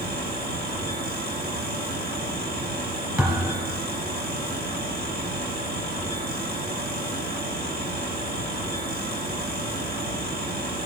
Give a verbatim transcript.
(no speech)